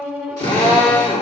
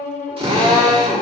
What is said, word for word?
(no speech)